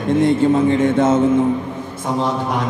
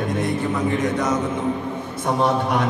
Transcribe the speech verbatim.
എന്നേക്കും അങ്ങയുടേതാകുന്നു. സമാധാനം.